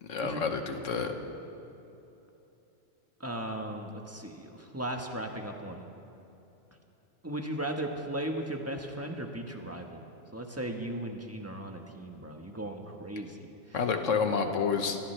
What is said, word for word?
Yeah, I'd rather do that. Uh, let's see. Last wrapping up one. Would you rather play with your best friend or beat your rival? So let's say you and Gene are on a team, bro. You going crazy. I'd rather play with my boys.